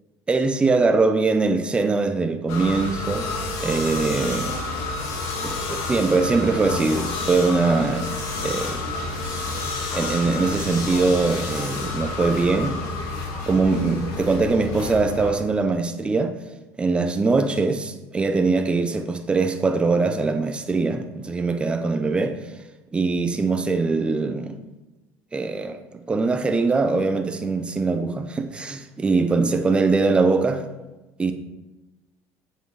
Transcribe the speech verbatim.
Él sí agarró bien el seno desde el comienzo. eh, siempre, siempre fue así. Fue una... eh, en, en- en ese sentido eh, nos fue bien. Como te conté que mi esposa estaba haciendo la maestría, en las noches ella tenía que irse pues tres, cuatro horas a la maestría, entonces yo me quedaba con el bebé y hicimos el... eh, con una jeringa, obviamente sin, sin la aguja, y pon- se pone el dedo en la boca y